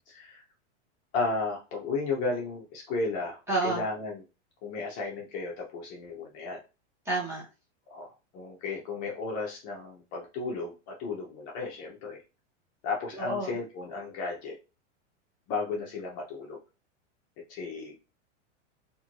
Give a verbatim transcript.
Ah, pag-uwi niyo galing eskuwela, Oo. kailangan kung may assignment kayo tapusin niyo muna 'yan. Tama. Oo, kung kay kung may oras ng pagtulog, matulog muna kayo siyempre. Tapos ang Oo. cellphone, ang gadget, bago na sila matulog. Let's say